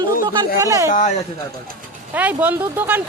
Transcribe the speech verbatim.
দোকান চলে এই বন্ধুর দোকান